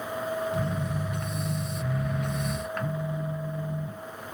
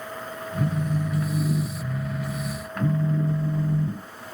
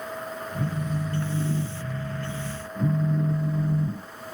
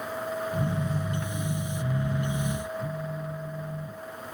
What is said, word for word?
(no speech)